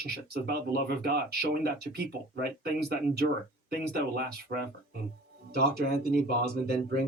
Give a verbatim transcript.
relationships. It's about the love of God, showing that to people, right? Things that endure, things that will last forever. Mm. Doctor Anthony Bosman then brings